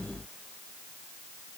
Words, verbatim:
(no speech)